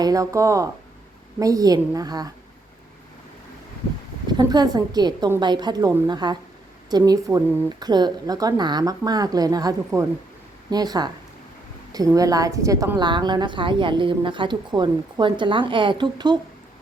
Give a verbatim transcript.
แล้วก็ไม่เย็นนะคะเพื่อนๆสังเกตตรงใบพัดลมนะคะจะมีฝุ่นเคลอะแล้วก็หนามากๆเลยนะคะทุกคนนี่ค่ะถึงเวลาที่จะต้องล้างแล้วนะคะอย่าลืมนะคะทุกคนควรจะล้างแอร์ทุก